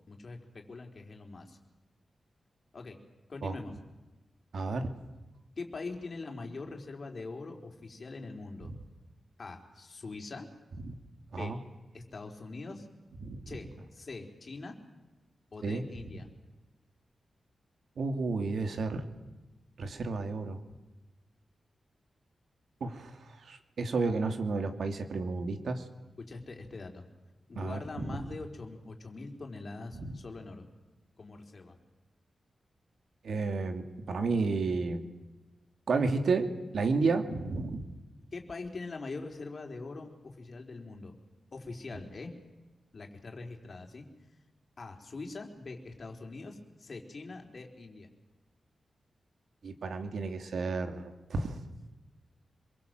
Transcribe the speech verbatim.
Muchos especulan que es Elon Musk. Ok, continuemos. Oh. A ver. ¿Qué país tiene la mayor reserva de oro oficial en el mundo? A, Suiza. B, oh. Estados Unidos. C, C, China. O D, ¿Sí? India. Uy, debe ser reserva de oro. Uf, es obvio que no es uno de los países primermundistas. Escucha este, este dato. Guarda más de ocho mil toneladas solo en oro como reserva. Eh, para mí, ¿cuál me dijiste? ¿La India? ¿Qué país tiene la mayor reserva de oro oficial del mundo? Oficial, ¿eh? La que está registrada, ¿sí? A, Suiza. B, Estados Unidos. C, China. D, India. Y para mí tiene que ser...